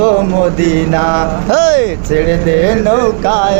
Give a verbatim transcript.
Medina ছেড়ে দে নৌকায়